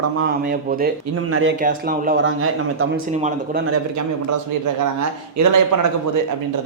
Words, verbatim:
படமாக அமைய போகுது. இன்னும் நிறைய கேஸ்ட்லாம் உள்ளே வராங்க. நம்ம தமிழ் சினிமாவில் கூட நிறைய பேர் கேமியோ பண்ணுறதா சொல்லிட்டு இருக்காங்க. இதெல்லாம் எப்போ நடக்க போகுது அப்படின்றது